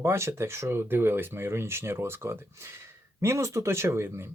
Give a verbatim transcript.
Бачите, якщо дивились мої рунічні розклади. Мінус тут очевидний.